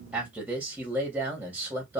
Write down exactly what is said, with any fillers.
After this, he lay down and slept